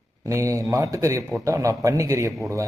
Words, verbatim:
நீ மாட்டுக்கறியை போட்டால் நான் பன்னிக்கறியை போடுவேன்.